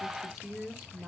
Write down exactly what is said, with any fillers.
is to choose